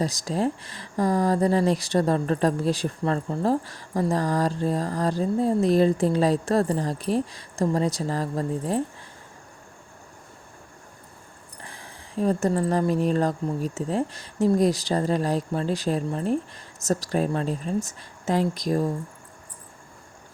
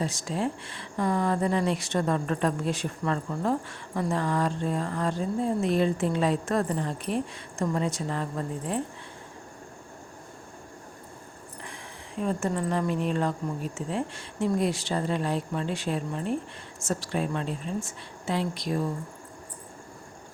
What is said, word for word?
ಅಷ್ಟೇ. ಅದನ್ನು ನೆಕ್ಸ್ಟ್ ದೊಡ್ಡ ಟಬ್ಗೆ ಶಿಫ್ಟ್ ಮಾಡಿಕೊಂಡು ಒಂದು ಆರು ಆರರಿಂದ ಒಂದು ಏಳು ತಿಂಗಳಾಯಿತು ಅದನ್ನು ಹಾಕಿ. ತುಂಬಾ ಚೆನ್ನಾಗಿ ಬಂದಿದೆ. ಇವತ್ತು ನನ್ನ ಮಿನಿ ವ್ಲಾಗ್ ಮುಗೀತಿದೆ. ನಿಮಗೆ ಇಷ್ಟ ಆದರೆ ಲೈಕ್ ಮಾಡಿ, ಶೇರ್ ಮಾಡಿ, ಸಬ್ಸ್ಕ್ರೈಬ್ ಮಾಡಿ ಫ್ರೆಂಡ್ಸ್. Thank you.